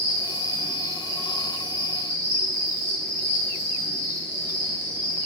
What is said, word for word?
(no speech)